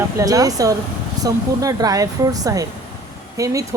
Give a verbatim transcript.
आपल्याला सर संपूर्ण ड्रायफ्रूट्स आहेत हे मी